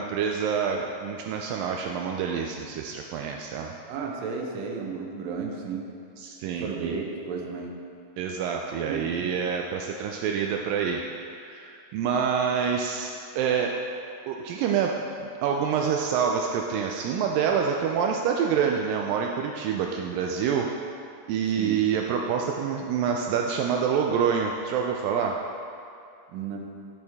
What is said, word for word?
empresa multinacional, chama Mondelez, não sei se você já conhece ela. Ah, sei, sei, é um grupo grande, sim. Sim, e... coisa também. Exato, e aí é para ser transferida para aí. Mas é, o que, que é minha, algumas ressalvas que eu tenho assim? Uma delas é que eu moro em cidade grande, né? Eu moro em Curitiba, aqui no Brasil, e a proposta é para uma cidade chamada Logronho. Já ouviu falar? Não.